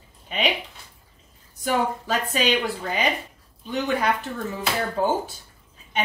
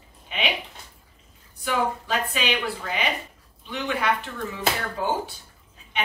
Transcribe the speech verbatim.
Okay? So let's say it was red. Blue would have to remove their boat.